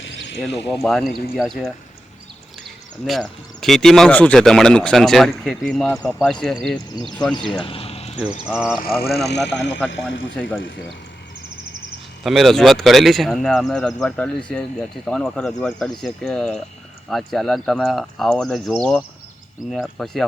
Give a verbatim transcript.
એ લોકો બહાર નીકળી ગયા છે. અને ખેતીમાં શું છે તમારે નુકસાન છે? ખેતીમાં કપાસ છે એ નુકસાન છે. હવે હમણાં ત્રણ વખત પાણી ઘૂસાઈ ગયું છે. તમે રજૂઆત કરેલી છે? અને અમે રજૂઆત કરેલી છે, બે થી ત્રણ વખત રજૂઆત કરી છે કે આ ચેલેન્જ તમે આવો ને જુઓ ને પછી